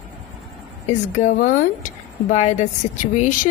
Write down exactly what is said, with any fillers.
is governed by the situation